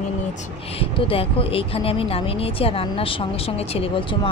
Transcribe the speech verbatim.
নিয়েছি। তো দেখো এইখানে আমি নামিয়ে নিয়েছি আর রান্নার সঙ্গে সঙ্গে ছেলে বলছে মা